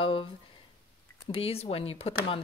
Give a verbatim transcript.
of these when you put them on